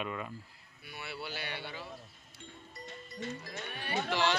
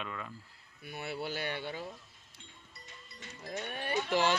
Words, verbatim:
run নয় বলে এগারো দশ